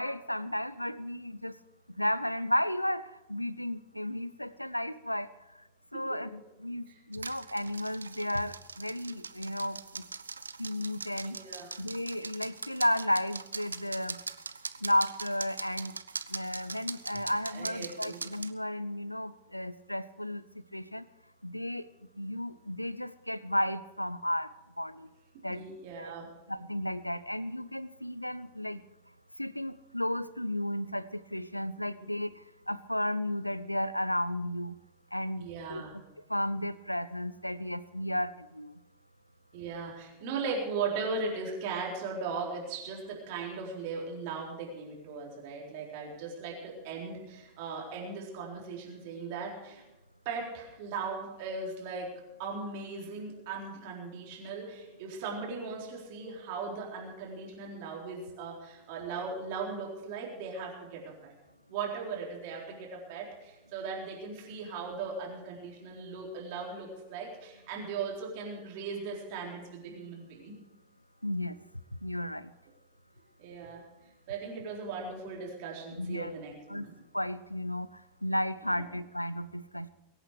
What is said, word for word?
quiet sometimes, not he just grab her and why you are beating him? He's such a nice boy. So uh, you, you know, animals, they are very, you know, sweet and uh, they enrich our lives with uh, laughter and uh, when uh, I when you are in, you know, a stressful situation, they you they just get vibes from our body, that uh, Yeah. something like that, and you can see them like sitting close to you in such situations, like they affirm you that they are around you and they Yeah. affirm their presence that yes, we are with you. Yeah, no, like whatever it is, cats or dog, it's just the kind of li- love they give it to us, right? Like I would just like to end, uh, end this conversation saying that pet love is like amazing, unconditional. If somebody wants to see how the unconditional love is, uh, uh love love looks like, they have to get a pet. Whatever it is, they have to get a pet so that they can see how the unconditional lo- love looks like, and they also can raise their standards with the human being. Yes, you're right. Yeah, so I think it was a wonderful discussion. See you on the Yes, it next was one. quite, you know, Yeah. light-hearted kind of discussion.